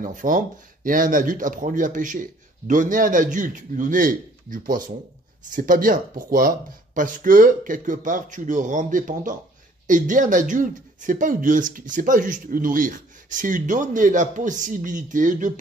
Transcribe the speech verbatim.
un enfant et un adulte, apprends-lui à pêcher. Donner à un adulte, lui donner du poisson, c'est pas bien. Pourquoi? Parce que, quelque part, tu le rends dépendant. Aider un adulte, c'est pas, c'est pas juste le nourrir, c'est lui donner la possibilité de